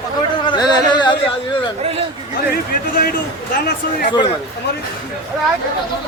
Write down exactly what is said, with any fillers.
అది